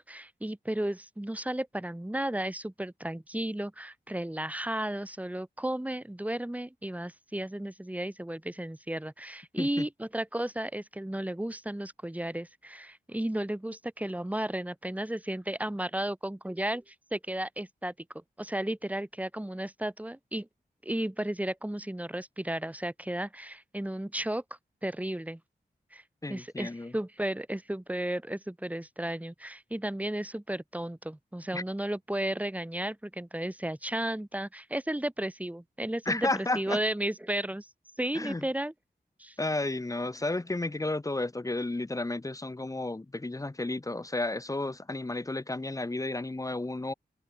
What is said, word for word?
Y pero es, no sale para nada, es súper tranquilo, relajado, solo come, duerme y va si hace necesidad y se vuelve y se encierra. Y otra cosa es que él no le gustan los collares y no le gusta que lo amarren, apenas se siente amarrado con collar, se queda estático, o sea, literal, queda como una estatua y, y pareciera como si no respirara, o sea, queda en un shock terrible. Es, es Entiendo. súper, es súper, es súper extraño. Y también es súper tonto. O sea, uno no lo puede regañar porque entonces se achanta. Es el depresivo. Él es el depresivo de mis perros. Sí, literal. Ay, no, ¿sabes qué me queda claro de todo esto? Que literalmente son como pequeños angelitos, o sea, esos animalitos le cambian la vida y el ánimo de uno